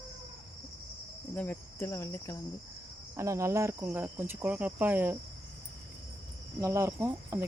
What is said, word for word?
இதுதான் வெத்தலை வெள்ளைக்கிழங்கு. ஆனால் நல்லாயிருக்குங்க, கொஞ்சம் குழப்பா நல்லாயிருக்கும். அந்த